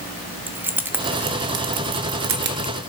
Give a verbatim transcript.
(no speech)